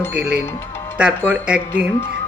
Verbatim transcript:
গেলেন। তারপর একদিন